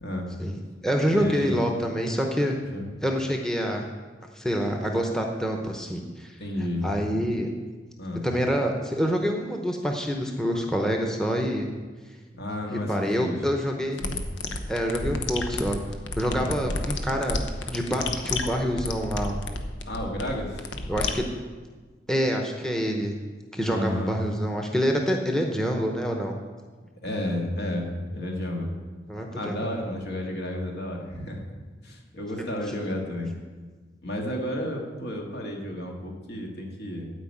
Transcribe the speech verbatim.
Ah, sim. Eu já joguei LoL E. também, só que eu não cheguei a, sei lá, a gostar tanto assim. Entendi. Aí eu Ah, também era. Eu joguei uma ou duas partidas com meus colegas só e, ah, e mas parei. Eu, eu entendi. joguei. É, eu joguei um pouco só. Eu jogava com um cara de bar, que tinha um barrilzão lá. Ah, o Gragas? Eu acho que ele. É, acho que é ele que jogava o Ah, barrilzão. Acho que ele era até. Ele é jungle, né? Ou não? é, é, ele é jungle. Não é pro Ah, da jungle. hora, mano, jogar de Gragas é da hora. Eu gostava de jogar também. Mas agora, pô, eu parei de jogar um pouco que tem que